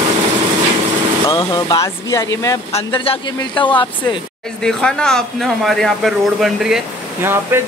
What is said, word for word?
बास भी आ रही है। मैं अंदर जाके मिलता हूँ आपसे। देखा ना आपने, हमारे यहाँ पे रोड बन रही है। यहाँ पे